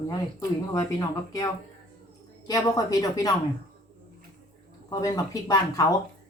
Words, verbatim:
เนี่ยเลยตุ๋ยเข้าไปพี่น้องกับแก้วแก้วบ่ค่อยเผ็ดดอกพี่น้องเนี่ยพอเป็นแบบพริกบ้านเขา